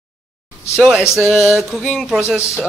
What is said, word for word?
So as the cooking process